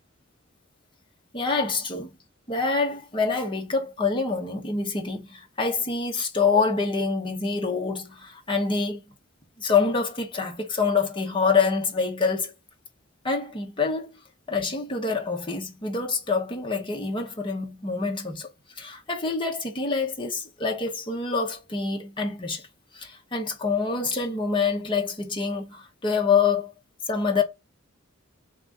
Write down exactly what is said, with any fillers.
Yeah, it's true that when I wake up early morning in the city, I see stall building, busy roads, and the sound of the traffic sound of the horns, vehicles, and people rushing to their office without stopping like a, even for a moment also. I feel that city life is like a full of speed and pressure and it's constant movement like switching to a work some other